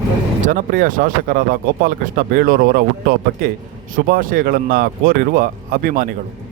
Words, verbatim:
ಜನಪ್ರಿಯ ಶಾಸಕರಾದ ಗೋಪಾಲಕೃಷ್ಣ ಬೇಳೂರವರ ಹುಟ್ಟುಹಬ್ಬಕ್ಕೆ ಶುಭಾಶಯಗಳನ್ನು ಕೋರಿರುವ ಅಭಿಮಾನಿಗಳು.